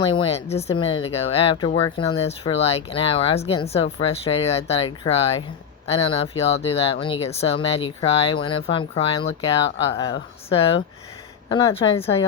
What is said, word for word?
only went just a minute ago after working on this for like an hour. I was getting so frustrated I thought I'd cry. I don't know if y'all do that when you get so mad you cry. When if I'm crying, look out, uh-oh. So I'm not trying to tell you